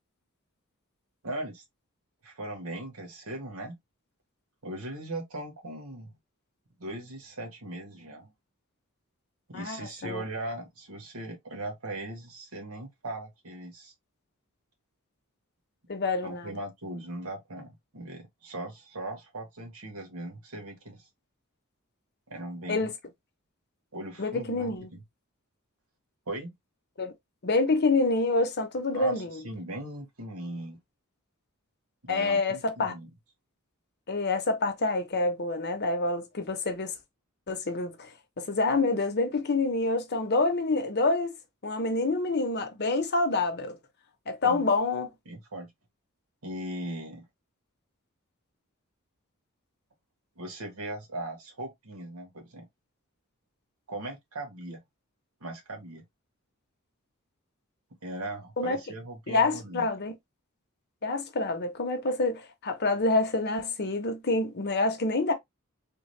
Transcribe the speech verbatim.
Não, eles foram bem, cresceram, né? Hoje eles já estão com dois e sete meses já. E se Ah, você são. olhar, se você olhar para eles, você nem fala que eles Tiveram são nada. prematuros, não dá para ver. Só, só as fotos antigas mesmo, que você vê que eles eram bem Eles olho bem fundo, né? pequenininho. Oi? Bem pequenininho, hoje são tudo Nossa, grandinho. sim, bem pequenininho. É Bem essa parte, pequenininho. essa parte aí que é boa, né? Da evolução, que você vê seus filhos, você diz, ah, meu Deus, bem pequenininho, hoje estão dois, meni- dois, uma menina e um menino, bem saudável. É tão Sim, bom. bem forte. E você vê as, as roupinhas, né, por exemplo. Como é que cabia? Mas cabia. Era, Como é parecia que... E roupinha de as dormir. fraldas, hein? E as fraldas? Como é que você... A fralda de recém-nascido, tem... eu acho que nem dá